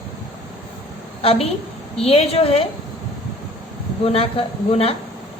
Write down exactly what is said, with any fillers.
अभी ये जो है गुना कर गुना